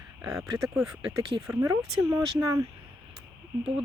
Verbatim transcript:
При такій, такій формировці можна буде